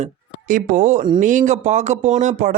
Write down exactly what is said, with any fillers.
இப்போது நீங்கள் பார்க்க போன படம்